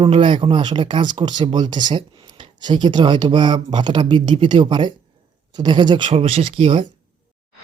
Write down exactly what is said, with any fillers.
মন্ত্রণালয় এখনও আসলে কাজ করছে বলতেছে, সেই ক্ষেত্রে হয়তো বা ভাতাটা বৃদ্ধি পেতেও পারে। তো দেখা যাক সর্বশেষ কী হয়।